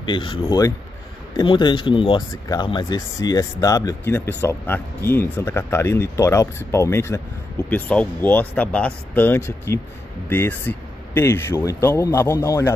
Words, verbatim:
Peugeot, hein? Tem muita gente que não gosta desse carro, mas esse S W aqui, né, pessoal, aqui em Santa Catarina, litoral principalmente, né, o pessoal gosta bastante aqui desse Peugeot. Então vamos lá, vamos dar uma olhada